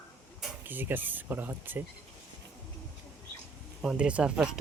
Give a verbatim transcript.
কৃষিকাজ করা হচ্ছে। মন্দিরের চারপাশটা